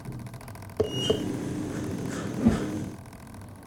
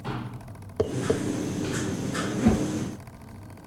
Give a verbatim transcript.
(no speech)